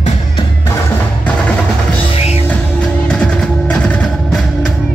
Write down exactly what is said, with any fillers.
(no speech)